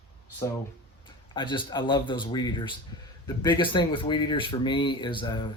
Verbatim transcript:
So I just, I love those weed eaters. The biggest thing with weed eaters for me is uh,